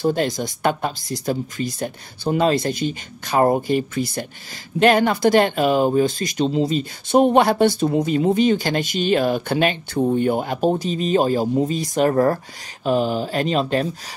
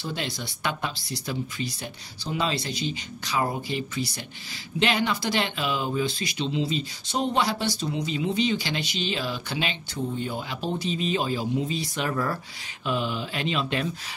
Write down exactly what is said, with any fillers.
So that is a startup system preset. So now it's actually karaoke preset. Then after that, uh, we'll switch to movie. So what happens to movie? Movie, you can actually uh, connect to your Apple T V or your movie server, uh, any of them.